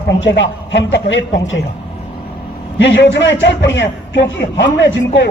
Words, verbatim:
पहुंचेगा, हम तक रेत पहुंचेगा। ये योजनाएं चल पड़ी हैं क्योंकि हमने जिनको